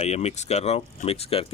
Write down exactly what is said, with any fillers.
ये मिक्स कर रहा हूँ। मिक्स करके